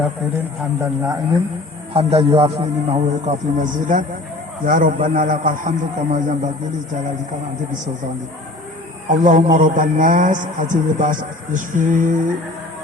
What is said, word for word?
Kafirin hamdan na'im hamdan yuafi ni'mahu wa yukafi mazida ya rabbana lakal hamdu kama yanbaghi li jalalika wa anti bisultanik Allahumma rabban nas ajib bas ishfi